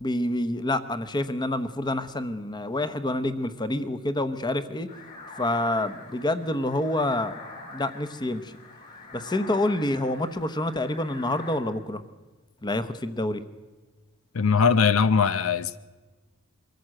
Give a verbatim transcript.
بي بي لا انا شايف ان انا المفروض انا احسن واحد وانا نجم الفريق وكده ومش عارف ايه. فبجد اللي هو لا نفسي يمشي. بس انت قول لي هو ماتش برشلونة تقريبا النهارده ولا بكره اللي هياخد فيه الدوري؟ النهارده هيلعبوا مع